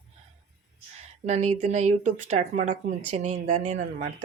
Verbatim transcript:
ನಾನು ಇದನ್ನು YouTube start ಮಾಡೋಕ್ಕೆ ಮುಂಚೆಯಿಂದಾನೇ ನಾನು ಮಾಡ್ತಾ